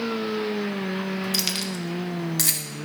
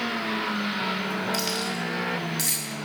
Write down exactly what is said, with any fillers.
(no speech)